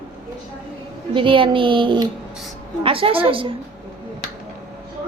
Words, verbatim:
বিরিয়ানি আসা আসা